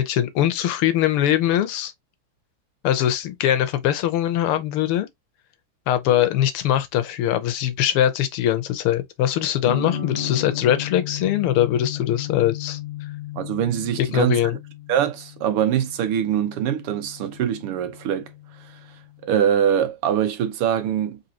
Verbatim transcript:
Mädchen unzufrieden im Leben ist, also es gerne Verbesserungen haben würde, aber nichts macht dafür, aber sie beschwert sich die ganze Zeit. Was würdest du dann machen? Würdest du das als Red Flag sehen oder würdest du das als Also wenn sie sich die ganze Zeit ignorieren? beschwert, aber nichts dagegen unternimmt, dann ist es natürlich eine Red Flag. Äh, aber ich würde sagen,